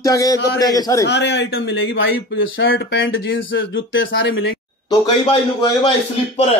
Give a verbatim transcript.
के कपड़े के सारे सारे आइटम मिलेगी भाई, शर्ट पैंट जींस जूते सारे मिलेंगे। तो कई भाई लोग भाई स्लीपर है